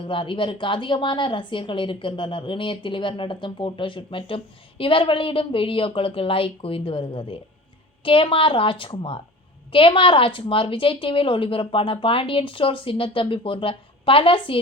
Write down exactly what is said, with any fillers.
இவருக்கு அதிகமான ரசிகர்கள் இருக்கின்றனர். இணையத்தில் இவர் நடத்தும் போட்டோஷூட் மற்றும் இவர் வெளியிடும் வீடியோக்களுக்கு லைக் குவிந்து வருகிறது. கேமா ராஜ்குமார் கேமா ராஜ்குமார் விஜய் டிவியில் ஒளிபரப்பான பாண்டியன் ஸ்டோர், சின்னத்தம்பி போன்ற பல சீரியல்